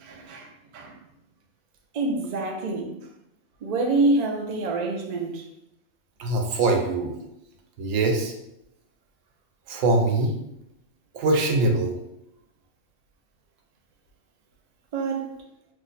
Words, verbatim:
Exactly. Very healthy arrangement. Uh, for you, yes. For me, questionable. But